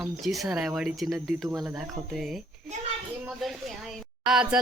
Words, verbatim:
आमची सरायवाडीची नदी तुम्हाला दाखवते.